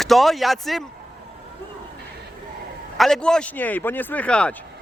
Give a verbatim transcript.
Kto? Jacy? Ale głośniej, bo nie słychać.